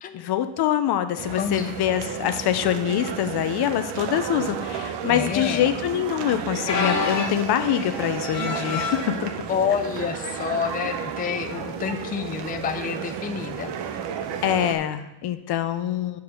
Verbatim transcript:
Voltou à moda, se você Aham. vê as as fashionistas aí, elas todas usam, mas de É. jeito nenhum eu consigo me eu não tenho barriga pra isso hoje em dia. Olha só, né, não tem o tanquinho, né, barriga definida. É, então